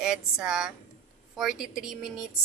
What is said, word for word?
EDSA, forty-three minutes